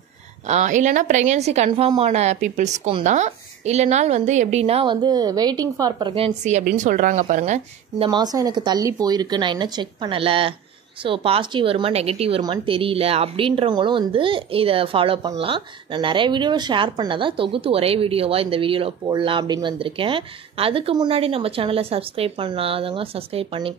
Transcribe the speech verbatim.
இல்லைனா pregnancy confirm ஆன பீப்புள்ஸ்க்கும் தான். இல்லைனால் வந்து எப்படின்னா வந்து வெயிட்டிங் ஃபார் ப்ரெக்னென்சி அப்படின்னு சொல்கிறாங்க பாருங்கள். இந்த மாதம் எனக்கு தள்ளி போயிருக்கு, நான் இன்னும் செக் பண்ணலை, ஸோ பாசிட்டிவ் வருமா நெகட்டிவ் வருமானு தெரியல அப்படின்றவங்களும் வந்து இதை ஃபாலோ பண்ணலாம். நான் நிறைய வீடியோவில் ஷேர் பண்ணதான் தொகுத்து ஒரே வீடியோவாக இந்த வீடியோவில் போடலாம் அப்படின்னு வந்திருக்கேன். அதுக்கு முன்னாடி நம்ம சேனலை சப்ஸ்கிரைப் பண்ணாதவங்க சப்ஸ்கிரைப் பண்ணி